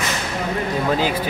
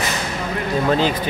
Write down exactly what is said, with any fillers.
The money exchange